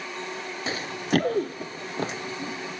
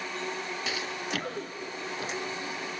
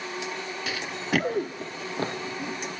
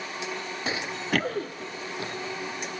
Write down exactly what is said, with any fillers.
(no speech)